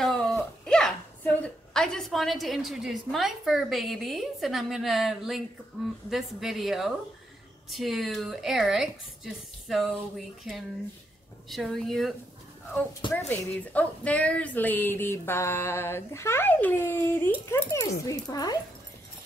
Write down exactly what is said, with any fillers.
So yeah, so I just wanted to introduce my fur babies, and I'm gonna link this video to Eric's just so we can show you. Oh, fur babies. Oh, there's Ladybug. Hi, Lady. Come here, sweet pie.